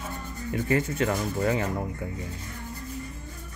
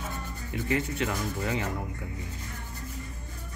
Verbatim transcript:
이렇게 해주질 않으면 모양이 안 나오니까 이게